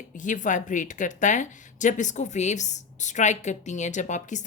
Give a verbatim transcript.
ये वाइब्रेट करता है जब इसको वेव्स स्ट्राइक करती हैं, जब आपकी